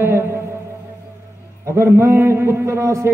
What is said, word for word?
अगर मैं उस तरह से